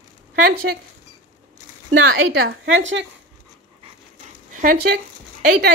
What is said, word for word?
handshake না এইটা handshake handshake এইটা